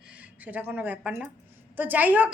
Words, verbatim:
সেটা কোনো ব্যাপার না। তো যাই হোক,